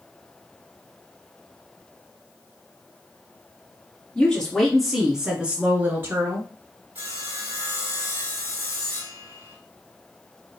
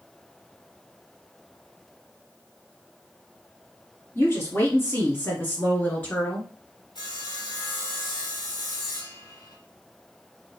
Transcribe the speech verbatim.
You just wait and see, said the slow little turtle.